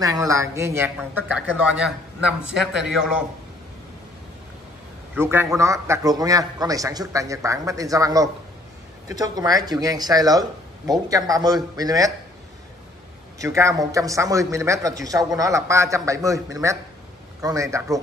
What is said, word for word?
năng là nghe nhạc bằng tất cả kênh loa nha, năm xê hát stereo luôn. Ruột gan của nó đặt ruột luôn nha, con này sản xuất tại Nhật Bản, made in Japan luôn. Kích thước của máy chiều ngang size lớn bốn trăm ba mươi mi li mét, chiều cao một trăm sáu mươi mi li mét và chiều sâu của nó là ba trăm bảy mươi mi li mét. Con này đặt ruột